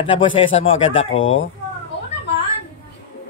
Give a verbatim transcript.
Nabosesa mo agad ako? Oo naman.